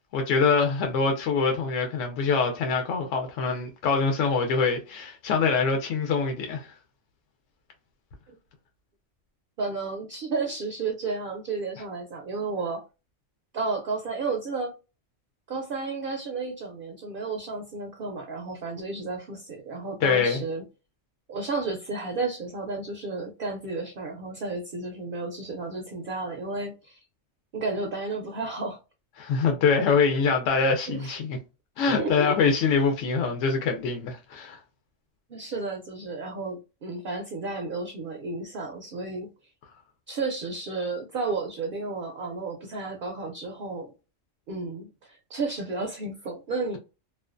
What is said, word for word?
我觉得很多出国的同学可能不需要参加高考，他们高中生活就会相对来说轻松一点。可能确实是这样，这一点上来讲，因为我到了高三，因为我记得高三应该是那一整年就没有上新的课嘛，然后反正就一直在复习。然后当对，时我上学期还在学校，但就是干自己的事儿，然后下学期就是没有去学校，就请假了，因为你感觉我待着不太好。对，还会影响大家的心情，大家会心里不平衡，这是肯定的。是的，就是然后嗯，反正请假也没有什么影响，所以确实是在我决定了啊，那我不参加高考之后，嗯，确实比较轻松。那你